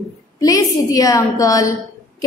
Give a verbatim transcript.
Please sit here, uncle.